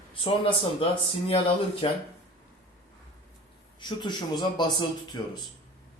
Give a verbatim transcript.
Sonrasında sinyal alırken şu tuşumuza basılı tutuyoruz.